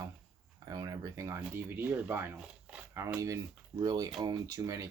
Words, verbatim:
I own everything on D V D or vinyl. I don't even really own too many